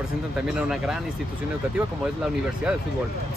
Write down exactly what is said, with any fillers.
Presentan también a una gran institución educativa como es la Universidad de Fútbol.